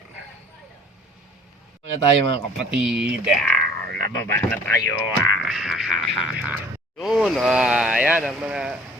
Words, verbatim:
Mga tayo mga kapatid. Ah, nababa na tayo. Ah, ha, ha, ha. Yun, ah, ayan ang mga